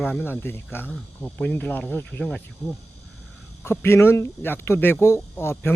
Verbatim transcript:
하면 안 되니까 그거 본인들 알아서 조정하시고, 커피는 약도 내고 어, 병